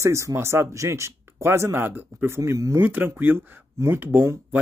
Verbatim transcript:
esfumaçado, gente, quase nada. Um perfume muito tranquilo, muito bom.